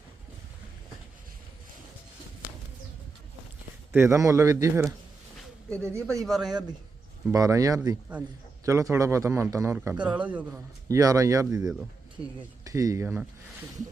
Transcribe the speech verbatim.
ਤੇ ਇਹਦਾ ਮੁੱਲ ਵੀਰ ਜੀ ਫਿਰ ਇਹ ਦੇ ਦਈਏ ਭਾਜੀ ਬਾਰਾਂ ਹਜ਼ਾਰ ਦੀ। ਬਾਰਾਂ ਹਜ਼ਾਰ ਦੀ? ਹਾਂਜੀ। ਚਲੋ ਥੋੜਾ ਬਹੁਤਾ ਮਾਨਤਾ ਨਾ ਹੋਰ ਕਰ ਕਰਾ ਲਓ ਜੋ ਕਰਾਉਣਾ। ਗਿਆਰਾਂ ਹਜ਼ਾਰ ਦੀ ਦੇ ਦਿਓ। ਠੀਕ ਹੈ ਜੀ। ਠੀਕ ਹੈ ਨਾ।